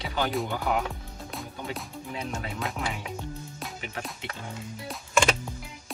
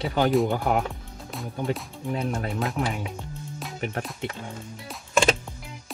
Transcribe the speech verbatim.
แค่พออยู่ก็พอไม่ต้องไปแน่นอะไรมากมายเป็นพลาสติก